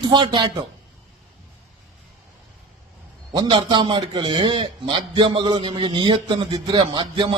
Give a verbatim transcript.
For tattoo. ಒಂದು ಅರ್ಥ ಮಾಡ್ಕೊಳ್ಳಿ, ಮಾಧ್ಯಮಗಳು ನಿಮಗೆ ನಿಯತ್ತನ್ನದಿದ್ರೆ ಮಾಧ್ಯಮ